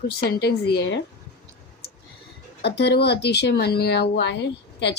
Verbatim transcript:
कुछ सेंटेन्स दिए हैं। अथर्व अतिशय मनमिळावू आहे, त्याची